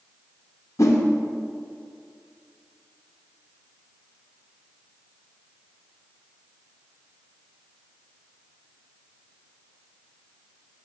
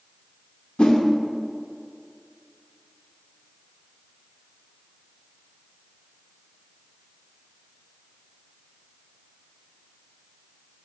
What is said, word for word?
(no speech)